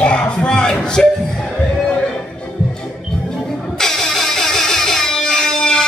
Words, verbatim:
Fried chicken.